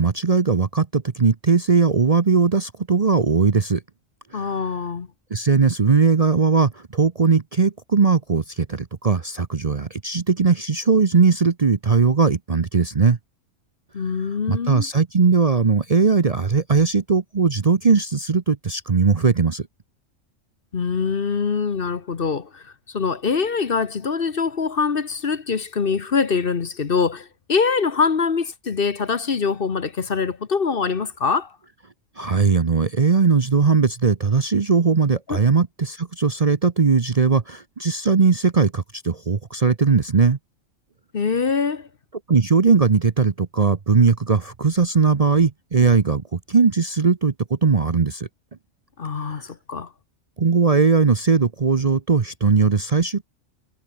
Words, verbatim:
間違いが分かった時に訂正やお詫びを出すことが多いです。ああ、エスエヌエス 運営側は投稿に警告マークをつけたりとか、削除や一時的な非表示にするという対応が一般的ですね。うまた、ーん。最近ではあの エーアイ であれ怪しい投稿を自動検出するといった仕組みも増えています。うーん、なるほど。その エーアイ が自動で情報を判別するっていう仕組み増えているんですけど、エーアイ の判断ミスで正しい情報まで消されることもありますか？はい、あの エーアイ の自動判別で正しい情報まで誤って削除されたという事例は実際に世界各地で報告されてるんですね。ええ。特に表現が似てたりとか文脈が複雑な場合、エーアイ が誤検知するといったこともあるんです。ああ、そっか。今後は エーアイ の精度向上と人による最終